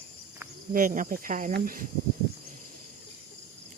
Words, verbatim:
แบ่งเอาไปขายน้ำ